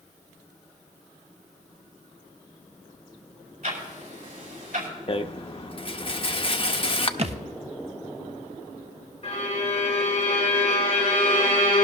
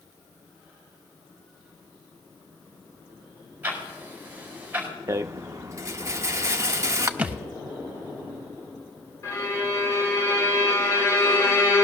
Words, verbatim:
Okay.